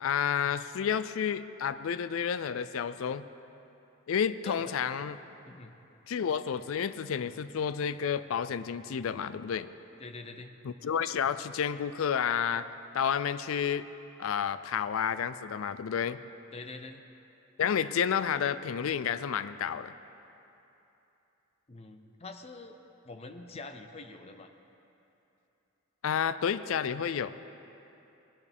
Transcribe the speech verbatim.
啊，需要去啊，对对对，任何的销售，因为通常嗯哼，据我所知，因为之前你是做这个保险经纪的嘛，对不对？对对对对，你就会需要去见顾客啊，到外面去啊、跑啊这样子的嘛，对不对？对对对，让你见到他的频率应该是蛮高的。嗯，它是我们家里会有的嘛？啊，对，家里会有。